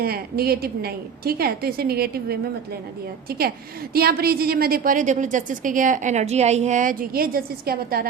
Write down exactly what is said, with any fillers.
है, निगेटिव नहीं, ठीक है। तो इसे निगेटिव वे में मत लेना दिया, ठीक है। तो यहाँ पर ये चीजें मैं देख पा रही हूँ, देख लो जस्टिस की क्या एनर्जी आई है, जो ये जस्टिस क्या बता रहा है